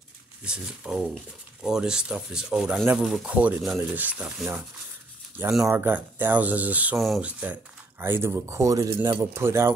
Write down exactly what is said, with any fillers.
This is old. All this stuff is old. I never recorded none of this stuff. Now, y'all know I got thousands of songs that I either recorded and never put out,